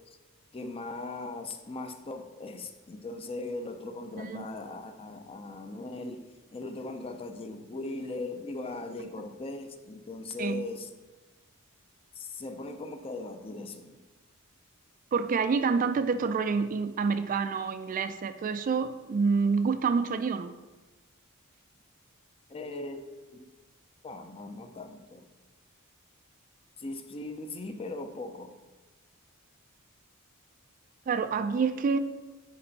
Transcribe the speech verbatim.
que más, más top es. Entonces el otro contrata a, a, a Anuel, el otro contrata a Jay Wheeler, digo a Jay Cortés, Sí, entonces se pone como que a debatir eso. porque allí cantantes de estos rollos in- in- americanos, ingleses, todo eso, mm, ¿gusta mucho allí o no? Eh, no, no, no tanto. Sí, sí, sí, pero poco. Claro, aquí es que